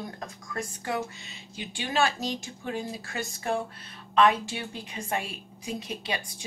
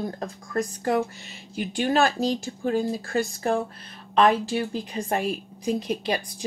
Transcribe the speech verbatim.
of Crisco. You do not need to put in the Crisco. I do because I think it gets just